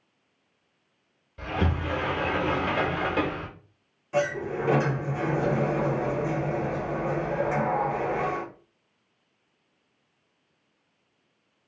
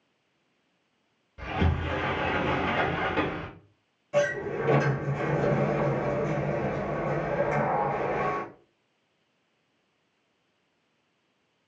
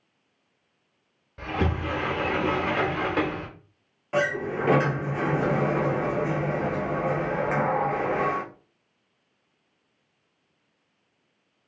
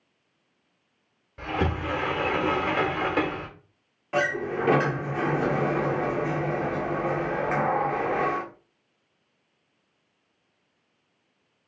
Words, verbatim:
(no speech)